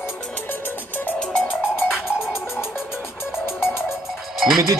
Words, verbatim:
Unity